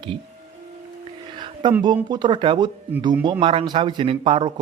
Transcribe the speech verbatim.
Tembung Putra Dawud nduma marang sawijining paraga